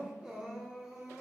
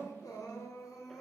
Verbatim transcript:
(no speech)